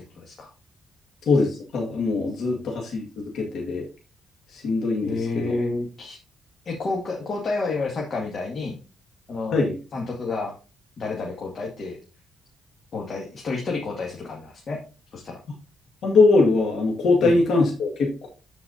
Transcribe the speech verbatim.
ってことですか？そうです。あ、もうずっと走り続けてで、しんどいんですけど。えー、え交代交代はいわゆるサッカーみたいに、あの、はい、監督が誰々交代って、交代、一人一人交代する感じなんですね。そしたら。ハンドボールはあの交代に関しては結構